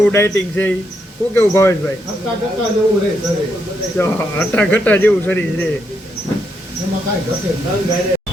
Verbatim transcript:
Dieting છે એ શું કેવું ભાવેશભાઈ? હટ્ટા ઘટ્ટા જેવું રે શરીર, હટ્ટા ઘટ્ટા જેવું શરીર છે.